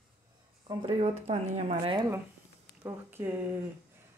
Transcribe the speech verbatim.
Comprei outro paninho amarelo, porque